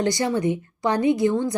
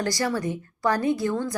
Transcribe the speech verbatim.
कलशामध्ये पाणी घेऊन जा